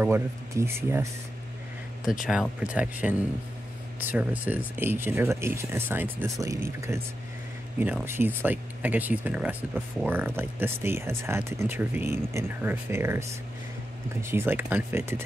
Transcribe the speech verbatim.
What if D C S, the Child Protection Services agent, or the agent assigned to this lady, because, you know, she's like, I guess she's been arrested before, like the state has had to intervene in her affairs because she's like unfit to